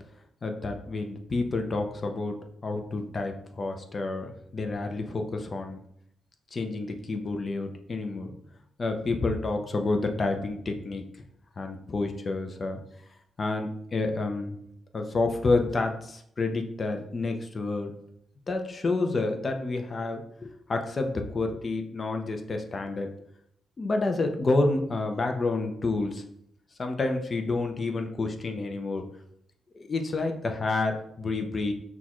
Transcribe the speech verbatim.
uh, that when people talks about how to type faster, they rarely focus on changing the keyboard layout anymore. Uh, people talks about the typing technique and postures uh, and uh, um, a software that's predict the next word. That shows uh, that we have accept the QWERTY not just a standard but as a govern, uh, background tools. Sometimes we don't even question anymore. It's like the air we breathe.